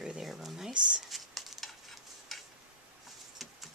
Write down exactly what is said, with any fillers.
through there real nice.